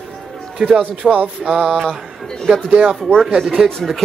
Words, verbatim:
two thousand twelve, uh, got the day off of work, had to take some vacation.